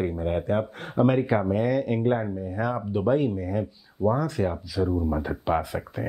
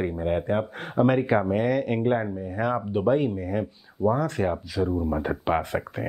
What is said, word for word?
में रहते हैं, आप अमेरिका में, इंग्लैंड में हैं, आप दुबई में हैं, वहाँ से आप ज़रूर मदद पा सकते हैं।